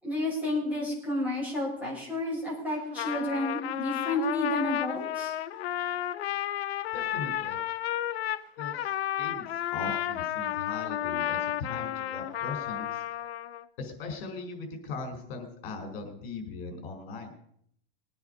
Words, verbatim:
Do you think these commercial pressures affect children differently than adults? Definitely, because kids often sees holiday as a time to get presents, especially with the constant ad on T V and online.